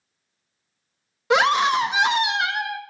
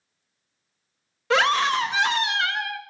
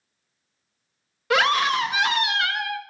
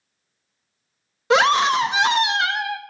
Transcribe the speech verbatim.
(no speech)